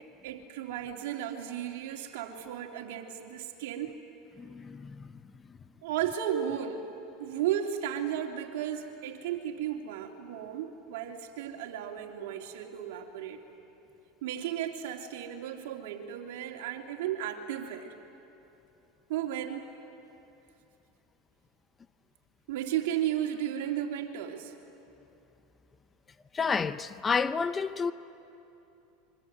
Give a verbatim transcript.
It provides a luxurious comfort against the skin. Also, wool. Wool stands out because it can keep you wa- warm while still allowing moisture to evaporate, making it sustainable for winter wear and even active wear. So when which you can use during the winters. Right. I wanted to